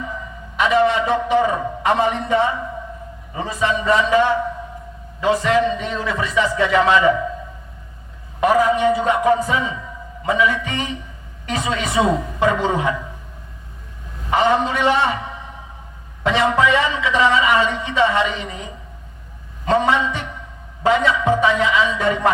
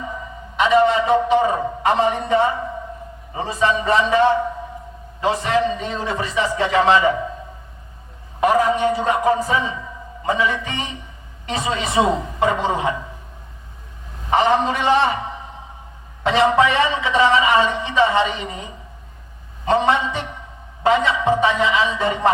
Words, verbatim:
adalah Doktor Amalinda, lulusan Belanda, dosen di Universitas Gadjah Mada. Orang yang juga concern meneliti isu-isu perburuhan. Alhamdulillah, penyampaian keterangan ahli kita hari ini memantik banyak pertanyaan dari